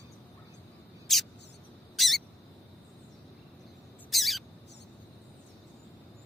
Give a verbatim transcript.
(no speech)